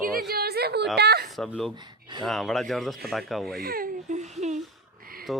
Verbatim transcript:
कितनी जोर से फूटा। सब लोग हाँ बड़ा जबरदस्त पटाखा हुआ ये। तो